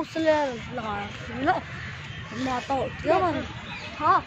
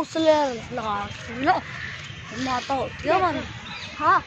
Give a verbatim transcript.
Sila naka, no, nato, yaman, ha?